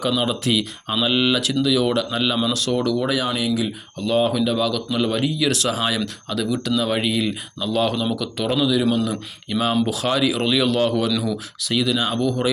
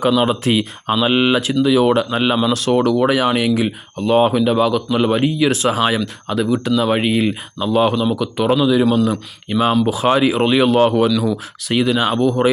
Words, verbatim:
നടത്തി ആ നല്ല ചിന്തയോടെ നല്ല മനസ്സോടുകൂടെയാണ് എങ്കിൽ അള്ളാഹുവിൻ്റെ ഭാഗത്തു നിന്നുള്ള വലിയൊരു സഹായം അത് വീട്ടുന്ന വഴിയിൽ അള്ളാഹു നമുക്ക് തുറന്നു തരുമെന്ന് ഇമാം ബുഖാരി റളിയല്ലാഹു അൻഹു സയ്യിദന അബൂ ഹുറൈറ